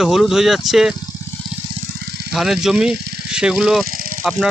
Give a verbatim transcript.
হলুদ হয়ে যাচ্ছে ধানের জমি, সেগুলো আপনার